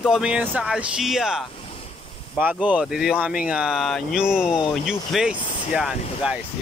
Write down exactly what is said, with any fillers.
Ito kami ngayon sa Alshia. Bago, dito yung aming uh, new new place. Yan, ito guys.